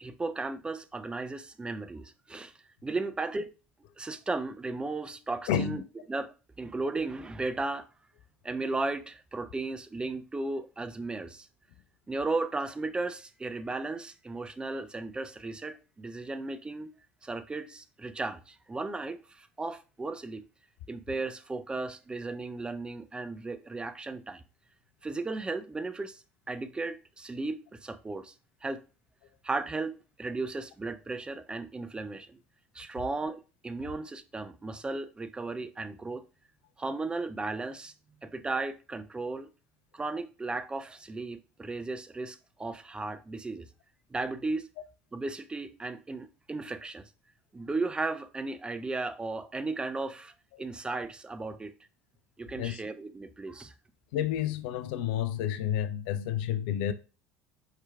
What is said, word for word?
hippocampus organizes memories. Glymphatic system removes toxin buildup, including beta amyloid proteins linked to Alzheimer's. Neurotransmitters rebalance, emotional centers reset, decision making circuits recharge. One night of poor sleep impairs focus, reasoning, learning, and re- reaction time. Physical health benefits adequate sleep supports health, heart health, reduces blood pressure and inflammation, strong immune system, muscle recovery and growth, hormonal balance, appetite control. Chronic lack of sleep raises risk of heart diseases, diabetes, obesity, and in- infections. Do you have any idea or any kind of insights about it? You can Yes, share with me, please. sleep is one of the most essential essential pillars